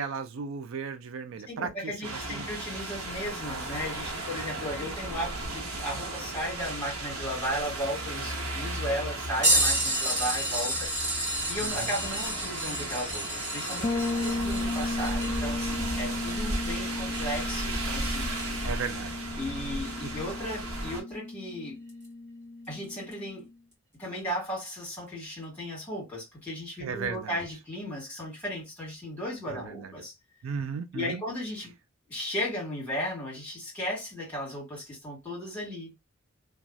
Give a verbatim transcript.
Ela azul, verde, vermelha. Sim, Pra porque que que a gente serve? sempre utiliza as mesmas, né, a gente, por exemplo, eu tenho o hábito de a roupa sai da máquina de lavar, ela volta, eu uso uso ela, sai da máquina de lavar e volta. E eu acabo não utilizando aquelas roupas, principalmente as roupas do ano passado, então assim, é tudo bem complexo, então assim É verdade. e e outra e outra que a gente sempre tem também dá a falsa sensação que a gente não tem as roupas, porque a gente vive É em locais de verdade. climas que são diferentes, então a gente tem dois É verdade. guarda-roupas. Uhum, E aí uhum. quando a gente chega no inverno, a gente esquece daquelas roupas que estão todas ali.